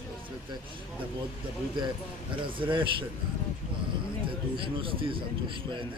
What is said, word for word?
prosvete da, bod, da bude razrešena te dužnosti, zato što je